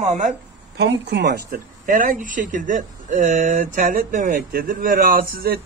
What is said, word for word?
tamamen pamuk kumaştır. Herhangi bir şekilde e, terletmemektedir ve rahatsız etmemektedir.